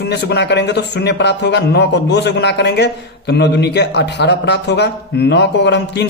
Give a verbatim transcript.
शून्य से गुना करेंगे तो शून्य प्राप्त होगा, नौ को दो से गुना करेंगे तो नौ दूनी के अठारह प्राप्त होगा, नौ को अगर हम तीन